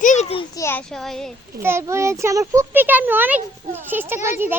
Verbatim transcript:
তুলছি আসো তারপরে হচ্ছে আমার ফুপ্পিকে আমি অনেক চেষ্টা করছি।